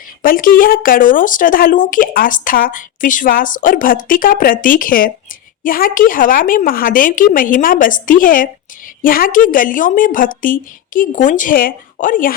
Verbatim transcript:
बल्कि यह करोड़ों श्रद्धालुओं की आस्था, विश्वास और भक्ति का प्रतीक है। यहाँ की हवा में महादेव की महिमा बसती है, यहाँ की गलियों में भक्ति की गूंज है और यहाँ